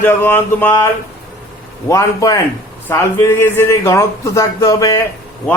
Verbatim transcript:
যখন তোমার one point sulphuric অ্যাসিডের ঘনত্ব থাকতে হবে